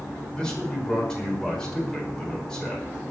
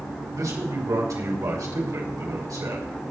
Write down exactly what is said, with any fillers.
This will be brought to you by Stippling, the Notes app.